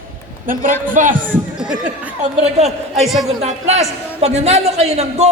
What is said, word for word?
ng breakfast. Ang breakfast ay sagot na. Plus, pag nanalo kayo ng gold,